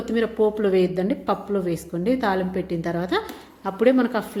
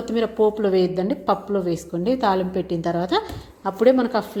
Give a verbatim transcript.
కొత్తిమీర పోపులో వేయొద్దండి, పప్పులో వేసుకోండి. తాలింపు పెట్టిన తర్వాత అప్పుడే మనకు ఆ ఫ్లేవర్